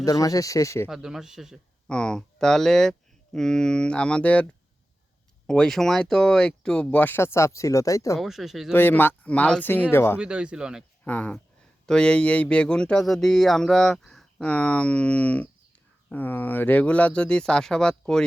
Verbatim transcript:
ভাদ্র মাসের শেষে ভাদ্র মাসের শেষে ও তাহলে আমাদের ওই সময় তো একটু বর্ষার চাপ ছিল তাই তো অবশ্যই সেই জন্য তো এই মালচিং দেওয়া সুবিধা হয়েছিল অনেক হ্যাঁ হ্যাঁ তো এই এই বেগুনটা যদি আমরা রেগুলার যদি চাষাবাদ করি